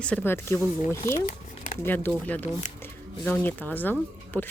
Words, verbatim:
Серветки вологі для догляду за унітазом.